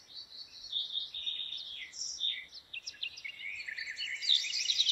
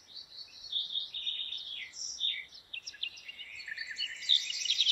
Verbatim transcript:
(no speech)